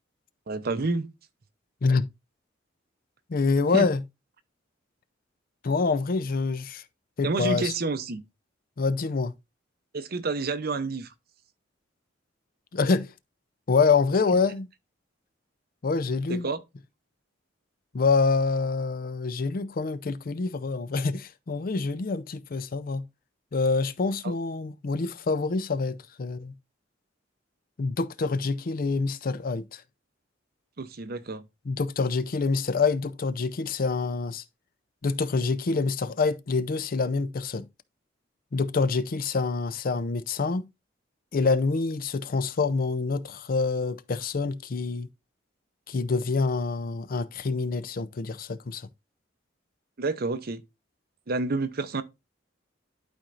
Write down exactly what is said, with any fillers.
Ouais, t'as vu? Et ouais, toi, en vrai, je, je sais Et moi, j'ai une pas. est-ce- question aussi. Ah, dis-moi. Est-ce que tu as déjà lu un livre? Ouais, en vrai, ouais. Ouais, j'ai C'est lu. quoi? Bah, j'ai lu quand même quelques livres. Ouais, en vrai, en vrai, je lis un petit peu, ça va. Euh, je pense Ah, mon, mon livre favori, ça va être euh, docteur Jekyll et mister Hyde. ok, d'accord. docteur Jekyll et mister Hyde. docteur Jekyll, c'est un. docteur Jekyll et mister Hyde, les deux, c'est la même personne. docteur Jekyll, c'est un, c'est un médecin. Et la nuit, il se transforme en une autre euh, personne qui, qui devient un, un criminel, si on peut dire ça comme ça. D'accord, ok. Il a une double personne.